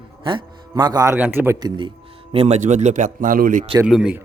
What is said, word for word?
మాకు ఆరు గంటలు పట్టింది. మేము మధ్య మధ్యలో పెత్తనాలు లెక్చర్లు మీ